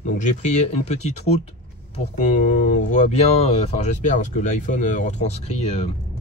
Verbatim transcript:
Donc j'ai pris une petite route pour qu'on voit bien, enfin j'espère, parce que l'iPhone retranscrit